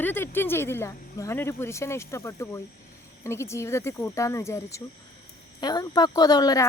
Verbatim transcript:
ഒരു തെറ്റും ചെയ്തില്ല. ഞാനൊരു പുരുഷനെ ഇഷ്ടപ്പെട്ടു പോയി. എനിക്ക് ജീവിതത്തിൽ കൂട്ടാമെന്ന് വിചാരിച്ചു. പക്വത ഉള്ളൊരാ